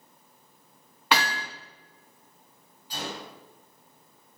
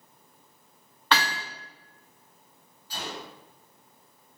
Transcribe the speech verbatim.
(no speech)